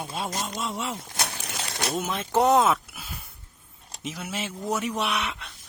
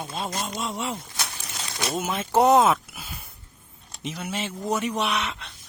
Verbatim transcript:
ว้าวว้าวว้าวว้าวโอ้ my god นี่มันแม่วัวนี่วะ